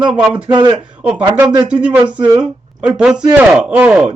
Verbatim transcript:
나 뭐 아무튼 간에 어 반갑네 투니버스. 어이 버스야. 어